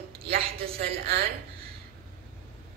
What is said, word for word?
يحدث الآن